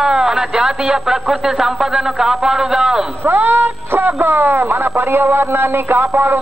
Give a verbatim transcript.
మన జాతీయ ప్రకృతి సంపదను కాపాడుదాం, మన పర్యావరణాన్ని కాపాడు.